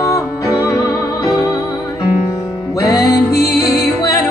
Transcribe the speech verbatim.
When he